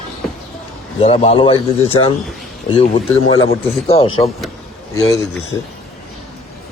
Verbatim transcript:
যারা ভালো বাইক দিতে চান, ওই যে উপর থেকে ময়লা পড়তেছি তো সব ইয়ে হয়ে দিতেছে।